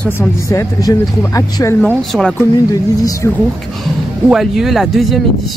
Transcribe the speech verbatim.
soixante-dix-sept. Je me trouve actuellement sur la commune de Livy-sur-Ourcq où a lieu la deuxième édition